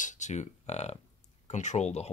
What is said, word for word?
to uh, control the